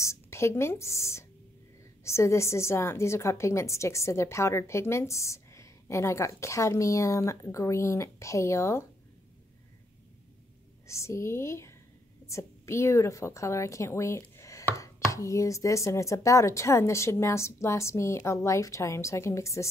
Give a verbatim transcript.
pigments. So this is, uh, these are called pigment sticks, so they're powdered pigments. And I got cadmium green pale. See? It's a beautiful color. I can't wait to use this. And it's about a ton. This should last me a lifetime. So I can mix this